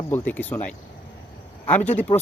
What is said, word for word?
বলতে কিছু নাই। আমি যদি